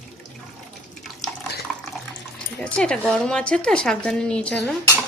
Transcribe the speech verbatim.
ঠিক আছে, এটা গরম আছে তো সাবধানে নিয়ে চলো।